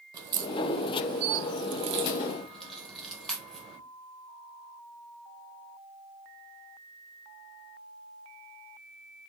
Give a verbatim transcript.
(no speech)